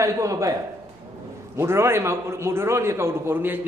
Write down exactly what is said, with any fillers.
alikuwa mabaya. Mudoroni mudoroni akaudukorunia